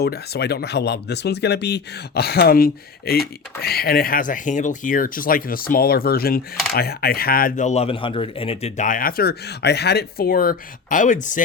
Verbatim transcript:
so I don't know how loud this one's gonna be. Um, it, and it has a handle here, just like the smaller version. I, I had the eleven hundred and it did die. After I had it for, I would say,